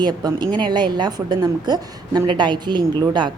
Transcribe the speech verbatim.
ഇടിയപ്പം ഇങ്ങനെയുള്ള എല്ലാ ഫുഡും നമുക്ക് നമ്മുടെ ഡയറ്റിൽ ഇൻക്ലൂഡ് ആക്കാം.